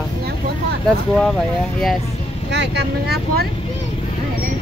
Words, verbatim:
ยังพ้นทอด That's guava, yeah, yes. ไก่กำหนึ่งอ่ะพ้น